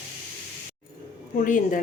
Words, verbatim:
புளி இந்த